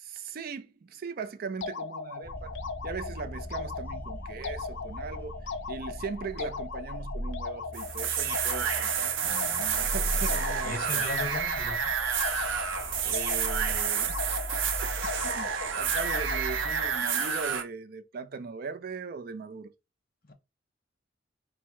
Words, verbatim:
Sí, sí, básicamente como una arepa, y a veces la mezclamos también con queso, con algo, y siempre la acompañamos con un huevo frito, eso no puede faltar. ¿Y eso lleva bacon? Eh, acá le le decimos molido de de plátano verde o de maduro.